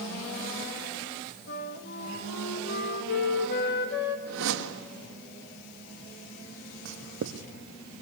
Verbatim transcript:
(no speech)